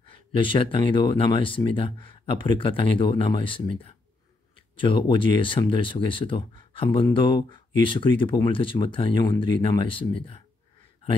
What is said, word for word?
러시아 땅에도 남아 있습니다. 아프리카 땅에도 남아 있습니다. 저 오지의 섬들 속에서도 한 번도 예수 그리스도 복음을 듣지 못한 영혼들이 남아 있습니다.